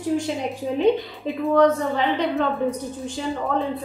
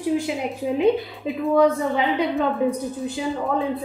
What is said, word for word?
institution actually. It was a well developed institution, all